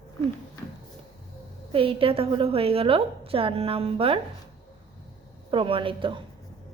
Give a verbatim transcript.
এইটা তাহলে হয়ে গেল চার নাম্বার প্রমাণিত।